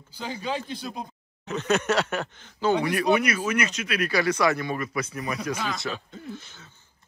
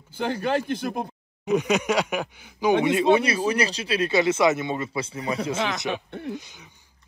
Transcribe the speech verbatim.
Все гайки еще по... Ну, у них, у них, у них четыре колеса они могут поснимать, если что.